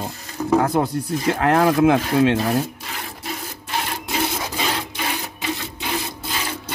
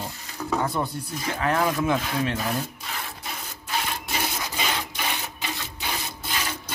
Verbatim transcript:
asosiysi ayani qimmat qo'ymaydi.